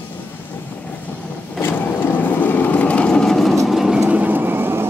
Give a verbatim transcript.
(no speech)